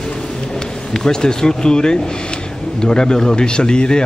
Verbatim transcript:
Queste strutture dovrebbero risalire